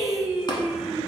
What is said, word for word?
(no speech)